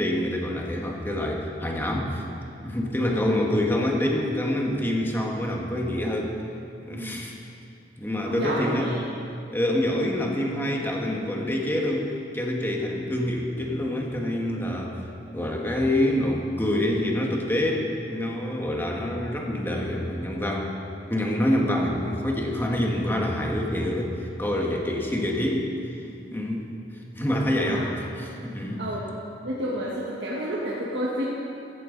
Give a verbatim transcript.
người ta gọi là thể loại thể loại hài nhảm, tức là câu mà cười không á, đến cái phim sau mới đầu có ý nghĩa hơn. Nhưng mà tôi thấy phim đó ừ, ông giỏi làm phim hay, tạo thành còn đế chế luôn, cho cái trị thành thương hiệu chính luôn ấy, cho nên là gọi là cái nụ cười ấy thì nó thực tế, nó gọi là nó rất là đời nhân văn, nhân nói nhân văn khó chịu, khó nói dùng qua là hài hước vậy thôi, coi là giá trị siêu giải trí. Ừ. Bà thấy vậy không? Ờ, nói chung là cảm thấy lúc nào cũng coi phim